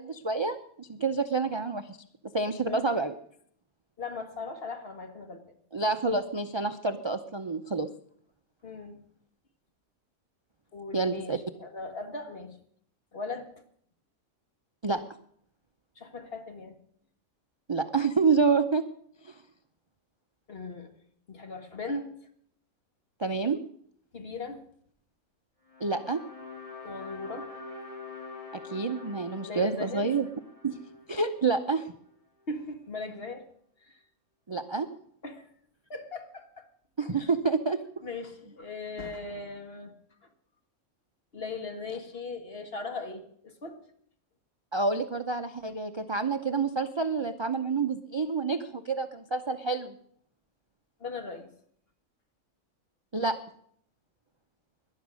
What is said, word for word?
شويه عشان كده شكلنا كمان وحش، بس هي مش هتبقى صعبه قوي. لا ما تصعبش عليها، احنا معاكين غلبان. لا خلاص ماشي، انا اخترت اصلا خلاص. امم يلا اسالي. انا ابدا ماشي. ولد؟ لا. مش احمد حاتم يعني؟ لا مش هو. امم دي حاجه وحشه. بنت؟ تمام. كبيره؟ لا. صغيره؟ اكيد، ما هي مشكله تبقى صغير. لا. ملك زاهر؟ لا. ماشي. آه... ليلى ماشي. شعرها ايه؟ اسود؟ اقول لك برضه على حاجه، هي كانت عامله كده مسلسل اتعمل منه جزئين ونجحوا كده وكان مسلسل حلو. بنا الرئيس؟ لا.